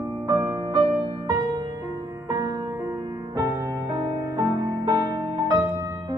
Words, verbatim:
(no speech)